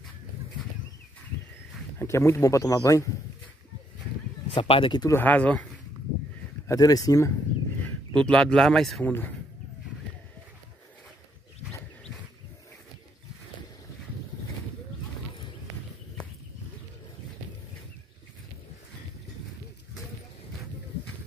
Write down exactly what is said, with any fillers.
Aqui é muito bom pra tomar banho. Essa parte daqui tudo raso, ó. Até lá em cima. Do outro lado lá mais fundo.